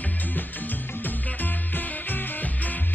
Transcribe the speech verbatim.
(no speech)